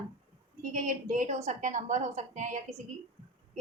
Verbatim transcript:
ठीक है, ये डेट हो सकता है, नंबर हो सकते हैं, या किसी की